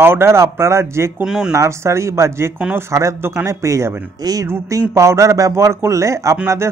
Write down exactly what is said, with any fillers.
Powder আপনারা যে কোনো নার্সারি বা যে কোনো সারের দোকানে পেয়ে যাবেন। এই রুটিং পাউডার ব্যবহার করলে আপনাদের